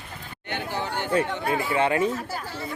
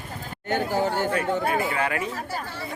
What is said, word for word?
cover చేసి